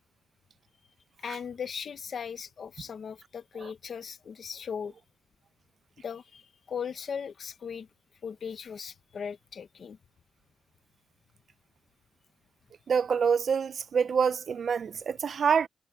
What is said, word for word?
And the sheer size of some of the creatures this showed, the colossal squid footage was breathtaking. The colossal squid was immense. It's hard